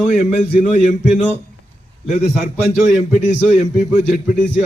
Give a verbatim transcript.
ఎమ్మెల్సీనో ఎంపీనో లేదా సర్పంచో ఎంపీటీసో ఎంపీపో జెడ్పీటీసీ